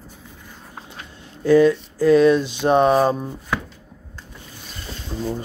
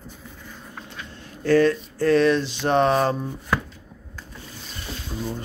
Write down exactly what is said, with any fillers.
It is, um,